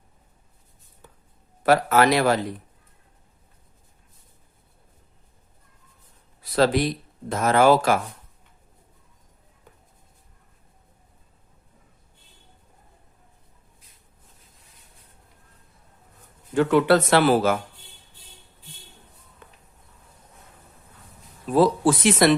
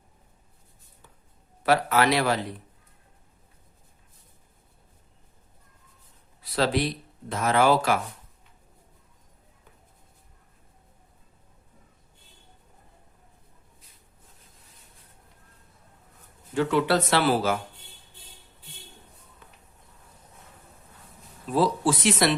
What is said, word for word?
पर आने वाली सभी धाराओं का जो टोटल सम होगा वो उसी संदेश